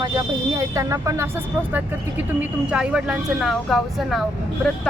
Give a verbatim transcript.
माझ्या बहिणी आहेत त्यांना पण असंच प्रोत्साहित करते की तुम्ही तुमच्या आई वडिलांचं नाव, गावचं नाव, परत